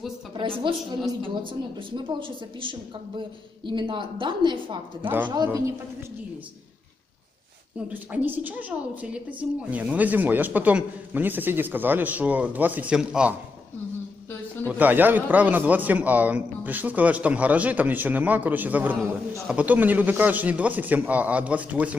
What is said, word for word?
Производство, Производство не ведется, ну, то есть мы, получается, пишем как бы именно данные факты, да, да жалобы да. не подтвердились. Ну, то есть они сейчас жалуются или это зимой? Не, ну на зимой. Я ж потом, мне соседи сказали, что двадцать семь А. Угу. То есть вот, да, я відправив на двадцять сім А. Ага. Прийшли сказати, що там гаражі, там нічого нема, коротше, завернули. А потім мені люди кажуть, що не двадцять сім А, а двадцять вісім